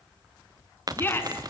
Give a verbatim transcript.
Yes!